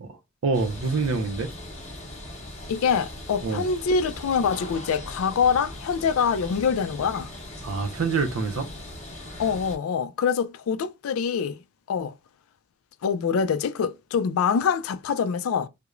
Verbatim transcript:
어, 어, 무슨 내용인데? 이게 어, 어. 편지를 통해 가지고 이제 과거랑 현재가 연결되는 거야. 아, 편지를 통해서? 어, 어, 어. 그래서 도둑들이 어, 어, 뭐라 해야 되지? 그 좀 망한 잡화점에서